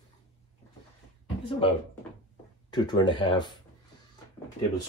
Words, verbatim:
It's about two, two and a half tablespoons